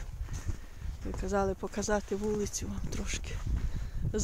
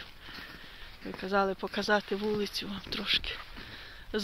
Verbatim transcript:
Ви казали показати вулицю вам трошки.